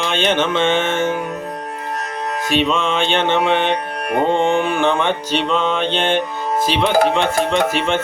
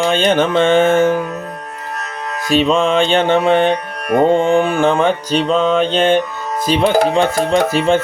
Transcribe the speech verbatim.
சிவாய நம சிவாய நம ஓம் நம சிவாய சிவ சிவ சிவ சிவ